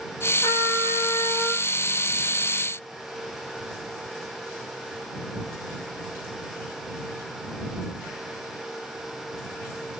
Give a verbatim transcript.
(no speech)